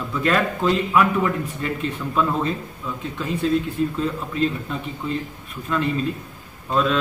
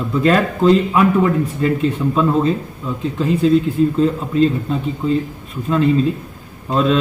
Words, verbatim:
बगैर कोई untoward incident के संपन्न हो गए कि कहीं से भी किसी भी कोई अप्रिय घटना की कोई सूचना नहीं मिली और